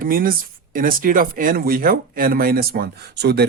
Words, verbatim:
means instead of n we have n minus one. So the